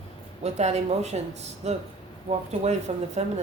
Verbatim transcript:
without emotions. Look, walked away from the feminine.